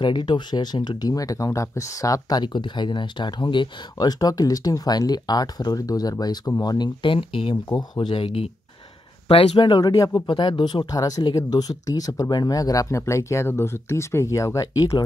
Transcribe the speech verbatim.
Credit of shares into demat account आपके सात तारीख को दिखाई देना स्टार्ट होंगे और स्टॉक की लिस्टिंग फाइनली आठ फरवरी दो हज़ार बाईस को मॉर्निंग टेन ए एम को हो जाएगी। प्राइस बैंड ऑलरेडी आपको पता है दो सौ अठारह से लेकर दो सौ तीस अपर बैंड में, अगर आपने अप्लाई किया है तो दो सौ तीस पे किया होगा। एक लॉट